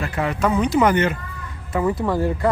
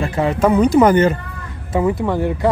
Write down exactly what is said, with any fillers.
Cara, tá muito maneiro. Tá muito maneiro, cara.